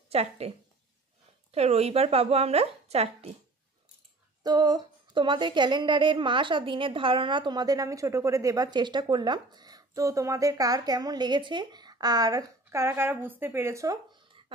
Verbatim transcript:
চারটে, রবিবার পাবো আমরা চারটি। তো তোমাদের ক্যালেন্ডারের মাস আর দিনের ধারণা তোমাদের আমি ছোট করে দেবার চেষ্টা করলাম। তো তোমাদের কার কেমন লেগেছে আর কারা কারা বুঝতে পেরেছো